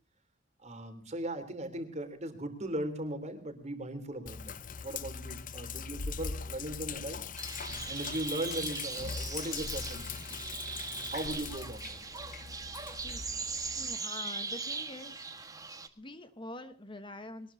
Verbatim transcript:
Um, so yeah, I think I think uh, it is good to learn from mobile, but be mindful about that. What about you? Uh, do you prefer learning from mobile? And if you learn, then uh, what is your preference? How would you go about that? See, uh, the thing is, we all rely on